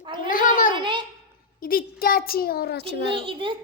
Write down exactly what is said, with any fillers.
ഇത് ഇറ്റാച്ചി ഓറോച്ച് ഇത്